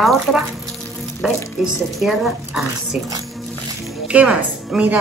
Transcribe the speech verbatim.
La otra, ¿ves? Y se cierra así. ¿Qué más? Mira.